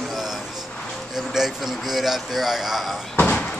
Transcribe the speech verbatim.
Uh, every day feeling good out there. I, I,